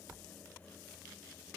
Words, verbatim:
(no speech)